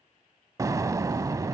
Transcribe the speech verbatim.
(no speech)